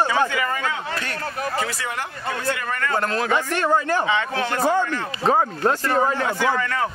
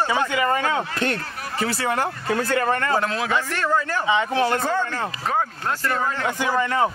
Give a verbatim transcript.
Can we see that right now? Pig. Can we see it right now? Can we see that right now? What, number one, let's see it right now. All right, come on, let's guard me. Guard me. Let's see it right now. Let's see it right now.